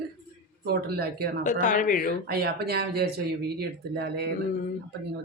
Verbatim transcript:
ബോട്ടിലാക്കി അയ്യ അപ്പം ഞാൻ വിചാരിച്ചു ഈ വീഡിയോ എടുത്തില്ല അല്ലേ അപ്പം നിങ്ങൾ